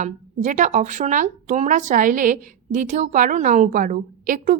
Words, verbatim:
যেটা অপশনাল, তোমরা চাইলে দিতেও পারো নাও পারো। একটু